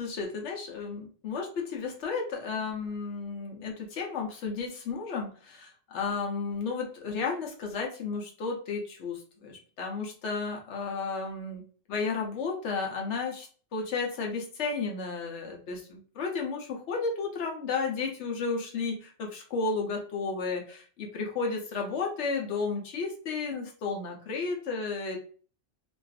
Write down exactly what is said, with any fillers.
Слушай, ты знаешь, эм, может быть, тебе стоит, эм, эту тему обсудить с мужем? Ам, ну, вот реально сказать ему, что ты чувствуешь. Потому что, ам, твоя работа, она щ получается обесценена. Э, то есть вроде муж уходит утром, да, дети уже ушли в школу готовые, и приходит с работы, дом чистый, стол накрыт, э